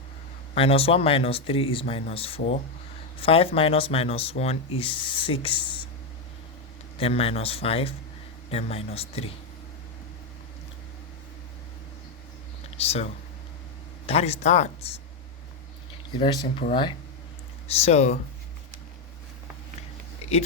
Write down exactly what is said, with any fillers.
Minus one minus three is minus four. five minus minus one is six. Then minus five, then minus three. So that is that. It's very simple, right? So